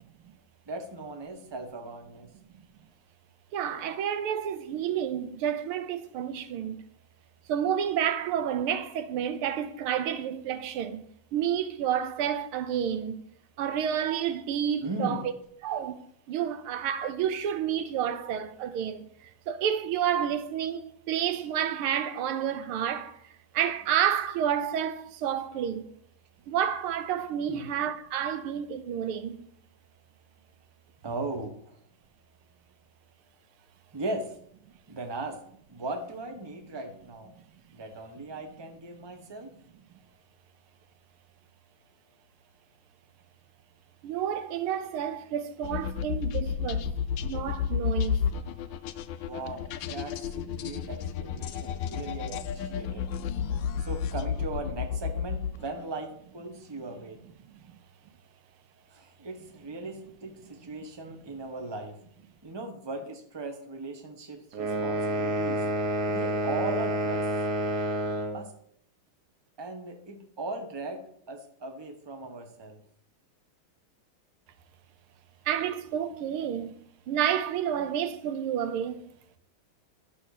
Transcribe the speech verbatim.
That's known as self awareness. Yeah, awareness is healing, judgment is punishment. So, moving back to our next segment, that is guided reflection. Meet yourself again. A really deep topic. Mm. No, you, uh, ha- you should meet yourself again. So, if you are listening, place one hand on your heart and ask yourself softly, what part of me have I been ignoring? Oh, yes. Then ask, what do I need right now that only I can give myself? Your inner self responds in whispers, not noise. Wow, that's a great explanation. Really, I appreciate it. So, coming to our next segment, when life pulls you away, it's realistic situation in our life. You know, work stress, relationships, responsibilities, they all are dress us and it all drag us away from ourselves. And it's okay. Life will always pull you away.